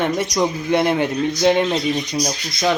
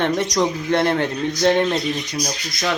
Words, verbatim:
Ben de çok yüklenemedim. İlgilenemediğim için de kuşlar